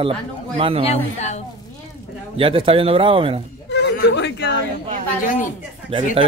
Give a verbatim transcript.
La mano. Ya te está viendo bravo, mira. Ya te está